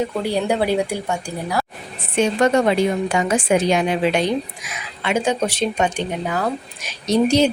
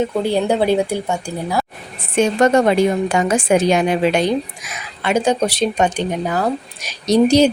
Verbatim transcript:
கொடி எந்த வடிவத்தில் பார்த்தீங்கன்னா செவ்வக வடிவம் தாங்க சரியான விடை. அடுத்த கொஸ்டின் பார்த்தீங்கன்னா இந்திய